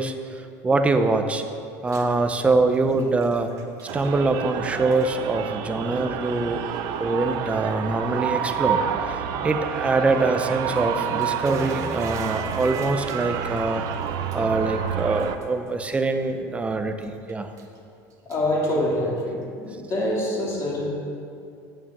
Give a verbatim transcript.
what you watch. Uh, so you would uh, stumble upon shows of genre you wouldn't uh, normally explore. It added a sense of discovery, uh, almost like uh, uh, like uh, serenity. Yeah. Uh, I totally agree. There's a certain